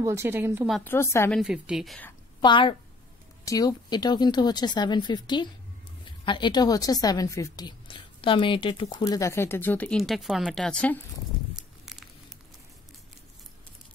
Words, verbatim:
বলছি এটা কিন্তু মাত্র সেভেন ফিফটি পার টিউব। এটাও কিন্তু হচ্ছে সেভেন ফিফটি আর এটাও হচ্ছে সেভেন ফিফটি। তো আমি এটা একটু খুলে দেখাই, এটা যেহেতু ইনটেক ফরম্যাটে আছে।